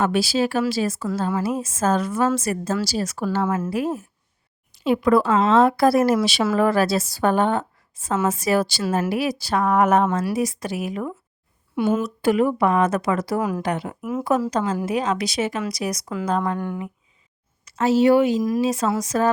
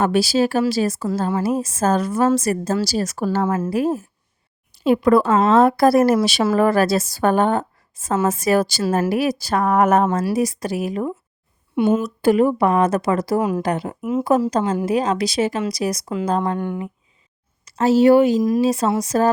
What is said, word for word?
అభిషేకం చేసుకుందామని సర్వం సిద్ధం చేసుకున్నామండి. ఇప్పుడు ఆఖరి నిమిషంలో రజస్వల సమస్య వచ్చిందండి. చాలామంది స్త్రీలు మూర్తులు బాధపడుతూ ఉంటారు. ఇంకొంతమంది అభిషేకం చేసుకుందామని అయ్యో ఇన్ని సంవత్సరాలు